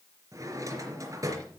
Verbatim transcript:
(no speech)